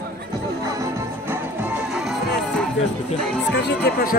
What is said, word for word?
Здравствуйте. Скажите, пожалуйста.